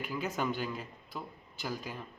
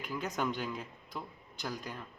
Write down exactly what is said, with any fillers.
देखेंगे, समझेंगे। तो चलते हैं।